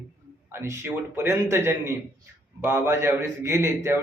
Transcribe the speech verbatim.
आणि शेवटपर्यंत ज्यांनी बाबा ज्यावेळेस गेले त्यावेळेस